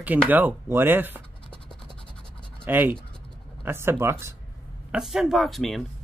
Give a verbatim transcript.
can go. What if? Hey, that's ten bucks. That's ten bucks, man.